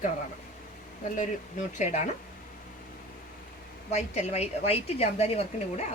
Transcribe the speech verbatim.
കളറാണ്, നല്ലൊരു ന്യൂഡ് ഷെയ്ഡാണ്. വൈറ്റ് അല്ല, വൈറ്റ് ജാംദാനി വർക്കിൻ്റെ കൂടെ